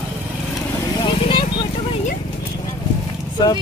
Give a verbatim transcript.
photo भैया सब